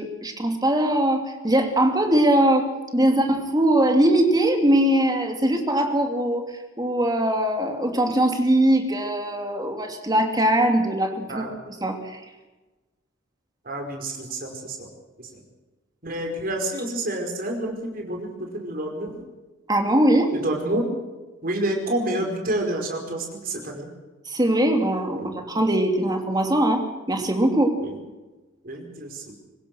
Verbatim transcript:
Je pense pas. J'ai un peu des, euh, des infos euh, limitées, mais euh, c'est juste par rapport au, au, euh, aux Champions League, euh, au match de la CAN, de la Coupe du Monde, tout Ah, ça. ah oui, c'est ça, c'est ça. C'est ça. Mais Guirassy aussi, c'est c'est un homme qui évolue du côté de Dortmund. Ah bon, De oui. Dortmund. Oui, il est co-meilleur buteur de la Champions League cette année. C'est vrai, bah, on apprend des, des informations, hein. Merci beaucoup. Oui, oui, je sais.